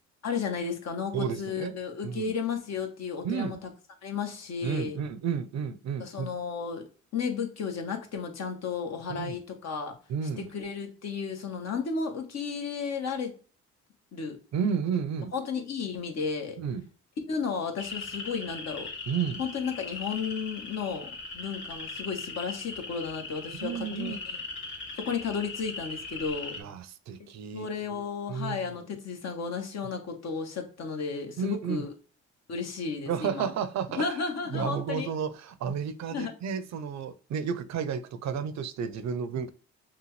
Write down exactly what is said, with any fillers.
あるじゃないですか。納そう骨ですよね。う受け入れん。ますよっていうお寺もうん。たくさんありますうん、うし、ん、うん、うん、うん、そうん。の、ね、仏教じゃなくてもちゃんとお祓いうん、とかしてくれるっていう、その何でも受け入れられる、うん、うん、本当にいい意味で、うん、っていうのは私はすごいなんだろう。うん、本当になんか日本の文化のすごい素晴らしいところだなって私は勝手にそこにたどり着いたんですけど、いやー、素そ敵。れを、うはい、あの、ん、哲司さんが同じようなことをおっしゃったので、すうん、うん。ごく嬉しいです、今。いや、本当に。僕もそのアメリカでね、そのね、よく海外行くと鏡として自分の文化